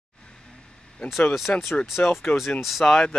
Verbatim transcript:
And so the sensor itself goes inside